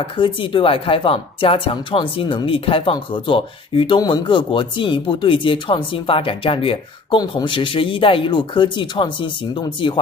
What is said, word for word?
科技对外开放，加强创新能力开放合作，与东盟各国进一步对接创新发展战略，共同实施“一带一路”科技创新行动计划。